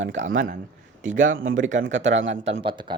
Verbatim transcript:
keamanan. Tiga, memberikan keterangan tanpa tekanan.